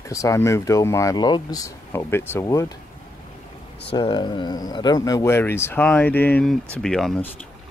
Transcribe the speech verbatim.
because I moved all my logs or bits of wood. So I don't know where he's hiding, to be honest.